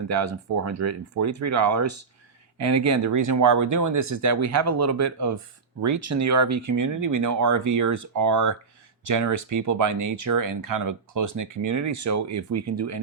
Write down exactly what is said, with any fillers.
one thousand four hundred forty-three dollars. And again, the reason why we're doing this is that we have a little bit of reach in the R V community. We know RVers are generous people by nature and kind of a close-knit community. So if we can do any